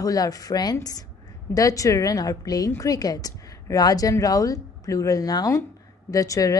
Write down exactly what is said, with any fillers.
Rahul are friends. The children are playing cricket. Raj and Rahul, plural noun. The children